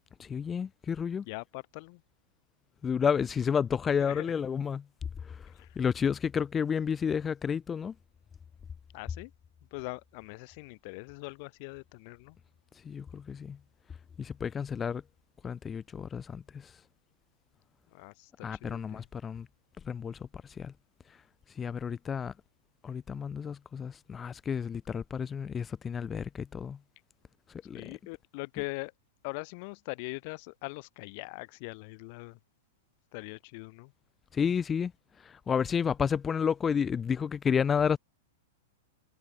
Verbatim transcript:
Sí, oye, ¿qué rollo? Ya, apártalo. De una vez, sí se me antoja ya, órale a la goma. Y lo chido es que creo que Airbnb sí deja crédito, ¿no? ¿Ah, sí? Pues a, a meses sin intereses o algo así ha de tener, ¿no? Sí, yo creo que sí. Y se puede cancelar cuarenta y ocho horas antes. Ah, está Ah, pero chido. nomás para un reembolso parcial. Sí, a ver, ahorita, ahorita mando esas cosas. No, es que es literal parece, un- y esto tiene alberca y todo. Sí, Excelente. eh, lo que ahora sí me gustaría ir a, s- a los kayaks y a la isla. Estaría chido, ¿no? Sí, sí. O a ver si mi papá se pone loco y di- dijo que quería nadar.